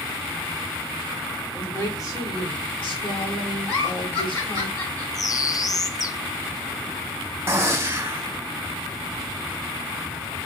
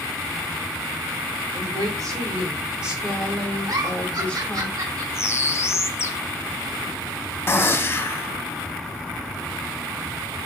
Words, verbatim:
It wakes you with swelling or discomfort.